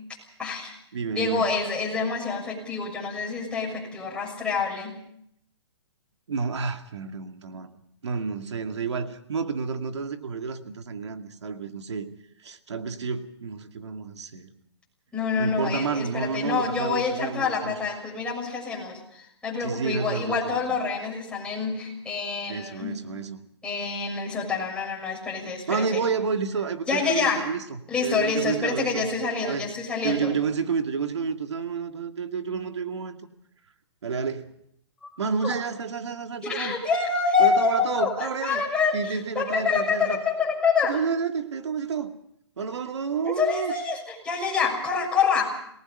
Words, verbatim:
Dime, Diego, dime. es, es demasiado efectivo. Yo no sé si este efectivo es rastreable. No, ah, qué buena pregunta, mano. No, no sé, no sé, igual. No, pues no, tra- no trates de coger de las cuentas tan grandes, tal vez, no sé. Tal vez que yo, no sé qué vamos a hacer. No, no, No no, importa, es- mano, no, no, espérate, no, no, yo voy a hagámoslo, echar toda hagámoslo, la plata, hagámoslo. después miramos qué hacemos. No me Sí, preocupo, sí, igual, hagámoslo, igual todos los hagámoslo. rehenes están en, Eso, en, eso, eso. en el sótano. No, no, no, espérese, Mano, ahí voy, ahí espérese. voy, listo, ahí voy Ya, ya, conectando, ya. listo. Ya, Listo, ya, ya listo, me espérate encargo, que ya listo. estoy saliendo, ya Dale, estoy llego, llego, llego saliendo. en cinco minutos, llego en cinco minutos, dame, dame, dame, dame, llego un momento, llego un momento. Dale, dale. Mano, ya, ya, sal, sal, sal, sal, sal, sal. Para todo, para todo, abre, abre. Tin, tin, tin, entra, entra, entra, entra. Entra, entra, entra, entra, todo, todo. Vámonos, vámonos, Eso, eso, vámonos. eso. Ya, ya, ya, corra, corra.